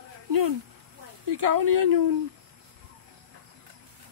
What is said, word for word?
Yun. Ikaw niyan yun.